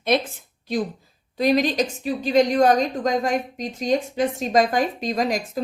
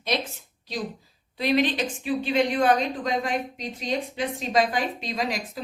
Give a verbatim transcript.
X cube, तो ये मेरी एक्स क्यूब की वैल्यू आ गई two by five P three x plus three by five P one x. तो